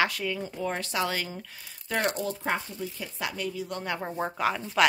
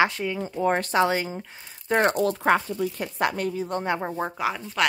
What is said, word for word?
trashing or selling their old Craftibly kits that maybe they'll never work on. But